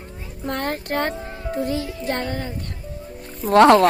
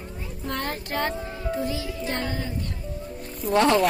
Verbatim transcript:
महाराष्ट्रात तुरी जादा चालते. वा वा.